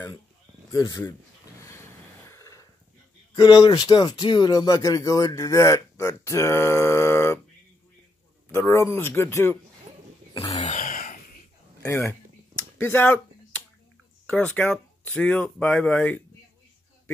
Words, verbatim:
and good food. Good other stuff too, and I'm not going to go into that, but uh, the rum's good too. Anyway, peace out, Girl Scout. See you. Bye bye.